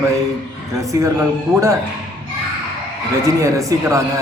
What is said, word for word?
ரசிகர்கள் கூட ரஜினியை ரசிக்கிறாங்க.